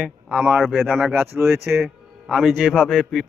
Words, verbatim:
আমার বেদানা গাছ রয়েছে। আমি যেভাবে